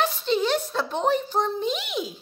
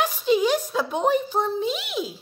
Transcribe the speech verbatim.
Nasty is the boy for me.